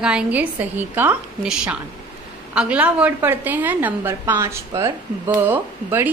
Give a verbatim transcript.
लगाएंगे सही का निशान। अगला वर्ड पढ़ते हैं नंबर पांच पर, ब बड़ी